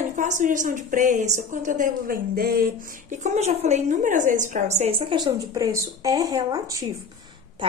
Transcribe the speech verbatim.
Qual a sugestão de preço? Quanto eu devo vender? E como eu já falei inúmeras vezes pra vocês, essa questão de preço é relativo, tá?